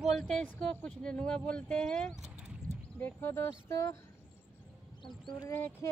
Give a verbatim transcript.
बोलते हैं इसको, कुछ नेनुआ बोलते हैं। देखो दोस्तों, हम तोड़ रहे खेत